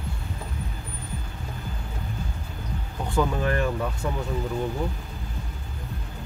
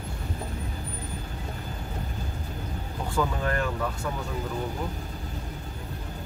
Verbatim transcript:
тоқсанның аяғында ақсамасаңдар болды ма?